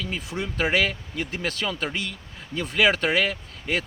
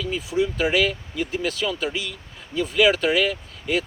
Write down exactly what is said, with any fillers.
Një frymë të re, një dimension të ri, një vlerë të re, e